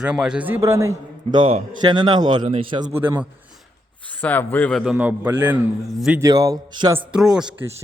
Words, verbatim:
Вже майже зібраний. Да, ще не наглажений. Зараз будемо все виведено, блін, в ідеал. Зараз трошки ще.